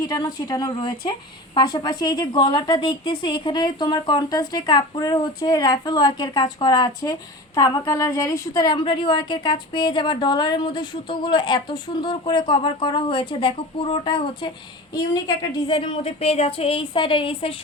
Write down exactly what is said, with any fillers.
ছিটানো ছিটানো রয়েছে। পাশাপাশি এই যে গলাটা দেখতেছি এখানে তোমার কন্ট্রাস্টে কাপড়ের হচ্ছে রাইফেল ওয়ার্কের কাজ করা আছে, তামা কালার জারি সুতার এমব্রয়ডারি ওয়ার্কের কাজ পেয়ে যাবে। ডলারের মধ্যে সুতোগুলো এত সুন্দর করে কভার করা হয়েছে, দেখো পুরোটা হচ্ছে ইউনিক একটা ডিজাইনের মধ্যে পেয়ে যাচ্ছে। এই সাইড আর এই সাইড